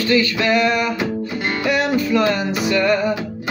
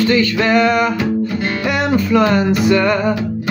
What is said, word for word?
Ich wär Influencer.